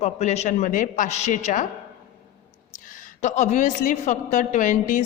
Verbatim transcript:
पॉप्युलेशनमध्ये पाचशेच्या. तर ऑब्वियसली फक्त ट्वेंटी